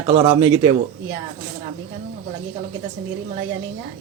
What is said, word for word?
Kalau rame gitu ya Bu? Iya, kalau rame kan, apalagi kalau kita sendiri melayaninya.